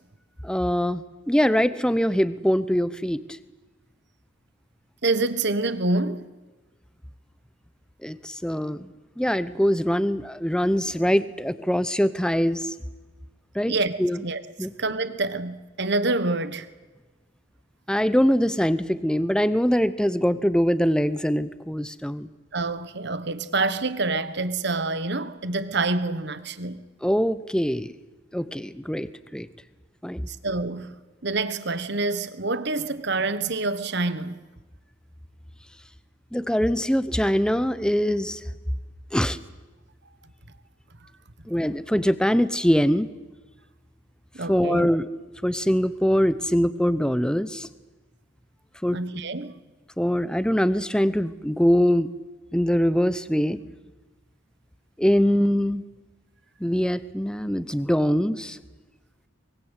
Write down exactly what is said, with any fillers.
Uh, yeah, right from your hip bone to your feet. Is it single bone? It's uh, yeah, it goes run runs right across your thighs, right? Yes, Yeah. yes. Yeah. Come with the, another word. I don't know the scientific name, but I know that it has got to do with the legs and it goes down. Okay, okay. It's partially correct. It's uh, you know, the thigh bone actually. Okay, okay, great, great, fine. So the next question is, what is the currency of China? The currency of China is, well, for Japan it's yen. Okay, For for Singapore it's Singapore dollars. For okay. for I don't know. I'm just trying to go in the reverse way. In Vietnam it's dongs.